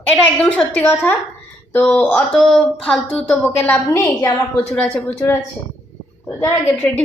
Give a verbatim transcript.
এটা একদম সত্যি কথা। তো অত ফালতু তো বকে লাভ নেই যে আমার প্রচুর আছে প্রচুর আছে। তো যারা গেট রেডি